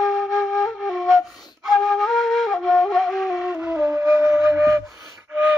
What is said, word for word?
(no speech)